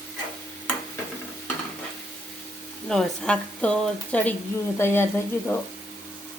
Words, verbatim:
શાક તો ચડી ગયું, તૈયાર થઈ ગયું. તો